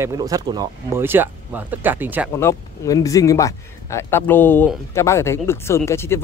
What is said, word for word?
cái nội thất của nó mới chưa ạ? Và tất cả tình trạng con ốc nguyên zin nguyên bản. Đấy, táp lô các bác có thấy cũng được sơn cái chi tiết